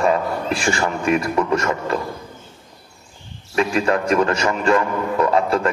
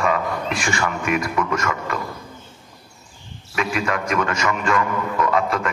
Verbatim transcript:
বিশ্ব শান্তির পূর্ব শর্ত। ব্যক্তি তার জীবনে সংযম ও আত্মত্যাগ